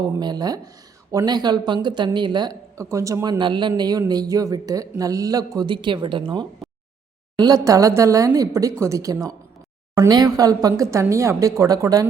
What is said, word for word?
மேலே ஒன்றேகால் பங்கு தண்ணியில் கொஞ்சமாக நல்லெண்ணெயோ நெய்யோ விட்டு நல்லா கொதிக்க விடணும். நல்லா தளதளன்னு இப்படி கொதிக்கணும். ஒன்றேகால் பங்கு தண்ணியை அப்படியே கொட கொடன்னு